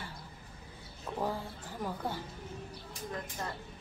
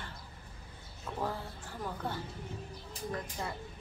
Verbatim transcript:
Kuha, tama ka. Sugat